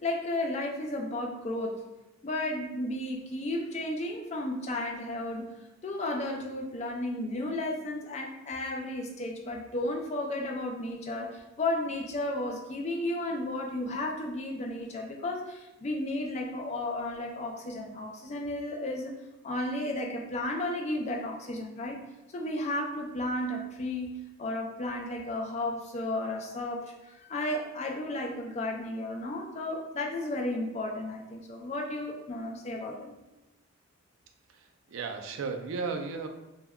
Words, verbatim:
Like uh, life is about growth, but we keep changing from childhood to adulthood, learning new lessons at every stage. But don't forget about nature, what nature was giving you and what you have to give the nature, because we need like o- o- like oxygen. Oxygen is, is only like a plant only give that oxygen, right? So we have to plant a tree or a plant like a house or a shrub. I I do like a gardening, you know. So that is very important, I think. So what do you uh, say about it? Yeah, sure. You have you have